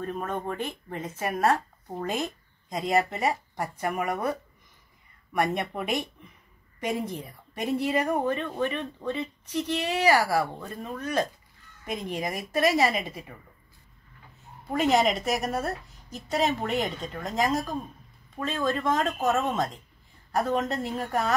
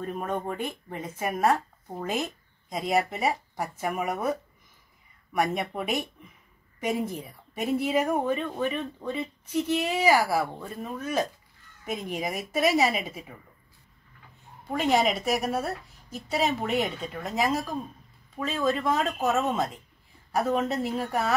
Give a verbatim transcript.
കുരുമുളക് പൊടി, വെളിച്ചെണ്ണ, പുളി, കരിയാപ്പില, പച്ചമുളക്, മഞ്ഞൾപ്പൊടി, പെരിഞ്ജീരകം. പെരിഞ്ജീരകം ഒരു ഒരു ഒരു ഇച്ചിരിയേ ആകാവൂ, ഒരു നുള്ള് പെരിഞ്ജീരകം. ഇത്രയും ഞാൻ എടുത്തിട്ടുള്ളൂ. പുളി ഞാൻ എടുത്തേക്കുന്നത് ഇത്രയും പുളിയെ എടുത്തിട്ടുള്ളൂ. ഞങ്ങൾക്ക് പുളി ഒരുപാട് കുറവ് മതി. അതുകൊണ്ട് നിങ്ങൾക്ക് ആ